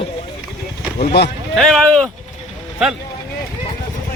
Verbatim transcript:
बोल बा. हे बाळू चल.